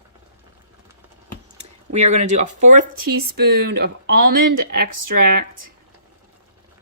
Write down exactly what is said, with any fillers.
We are going to do a fourth teaspoon of almond extract.